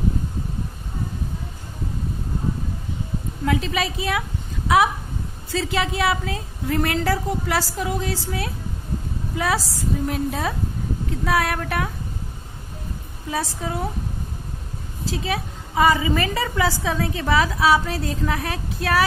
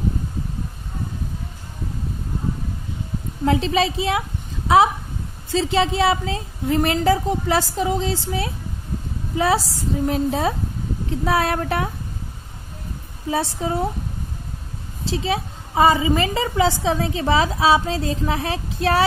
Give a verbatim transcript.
Multiply किया, अब फिर क्या किया आपने, रिमाइंडर को प्लस करोगे, इसमें प्लस रिमाइंडर कितना आया बेटा, प्लस करो, ठीक है। और रिमाइंडर प्लस करने के बाद आपने देखना है क्या